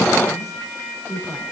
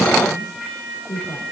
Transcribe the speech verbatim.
Goodbye.